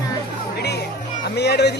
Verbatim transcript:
आम्ही